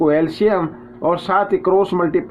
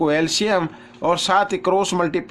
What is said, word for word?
को एलसीएम और साथ ही क्रॉस मल्टीप्लाई